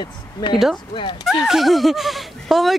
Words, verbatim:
Idag? Oh my